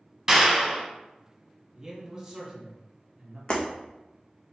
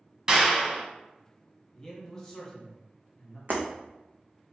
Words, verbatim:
Yet it was certain, and not